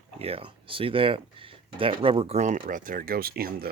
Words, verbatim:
Yeah, see that? That rubber grommet right there goes in the